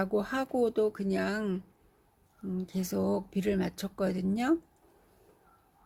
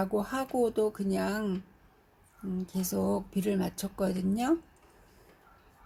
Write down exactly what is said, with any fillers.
라고 하고도 그냥 계속 비를 맞췄거든요.